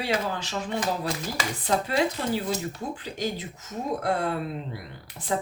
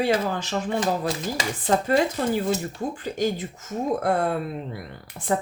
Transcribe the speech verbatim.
peut y avoir un changement dans votre vie. Ça peut être au niveau du couple et du coup, euh, ça